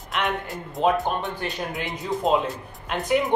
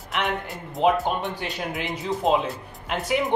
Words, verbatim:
and in what compensation range you fall in. And same